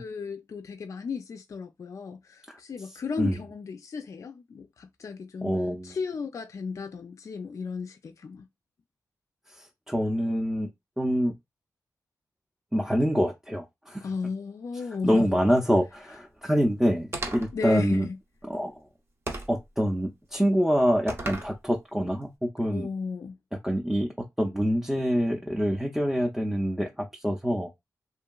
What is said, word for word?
그 또 되게 많이 있으시더라고요. 혹시 막 그런 음. 경험도 있으세요? 뭐 갑자기 좀 어 치유가 된다든지 뭐 이런 식의 경험. 저는 좀 많은 것 같아요. 어. 너무 많아서 탈인데 일단 네. 어 어떤 친구와 약간 다퉜거나 혹은 어. 약간 이 어떤 문제를 해결해야 되는데 앞서서